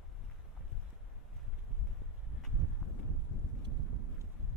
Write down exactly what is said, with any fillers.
(no speech)